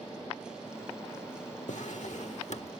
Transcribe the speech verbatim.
(no speech)